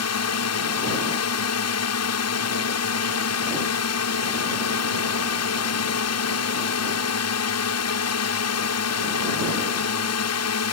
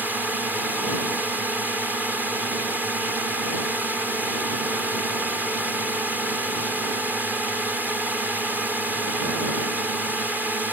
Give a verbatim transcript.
(no speech)